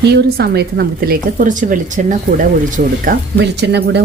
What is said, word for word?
ഈ ഒരു സമയത്ത് നമുക്കിതിലേക്ക് കുറച്ച് വെളിച്ചെണ്ണ കൂടെ ഒഴിച്ചു കൊടുക്കാം. വെളിച്ചെണ്ണ കൂടെ